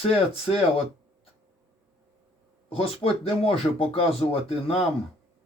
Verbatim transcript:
Все це от Господь не може показувати нам